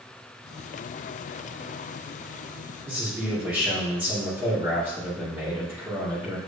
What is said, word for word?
This is beautifully shown in some of the photographs that have been made of the corona during